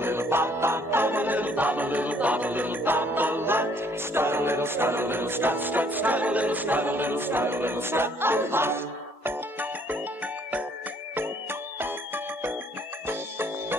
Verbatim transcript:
Little bop, bop, bop, a little bop, a little bop, a little bop, a lot. Strut a little, strut a little, strut, strut, strut a little, strut a little, strut a little, strut a lot.